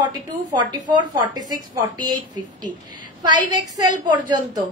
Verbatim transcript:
forty-two, forty-four, forty-six, forty-eight, fifty five X L পর্যন্ত